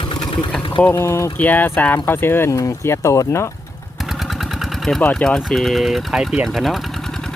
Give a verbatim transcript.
ที่โค้งเกียร์สามเขาเชิญเกียร์โตดเนาะเดี๋ยวบ่อจอนสีไทยเปลี่ยนกันเนาะ